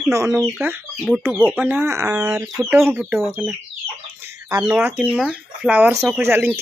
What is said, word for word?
no नोंका बुटुबो कना और फुटो फुटो कना और नोआ किन मा फ्लावर शो खोजा लिंक